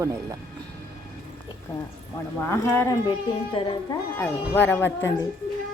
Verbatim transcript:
వెళ్దాం. ఇక మనం ఆహారం పెట్టిన తర్వాత వర వస్తుంది